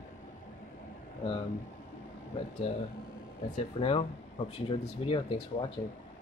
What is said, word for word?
Um, but uh, that's it for now. Hope you enjoyed this video. Thanks for watching.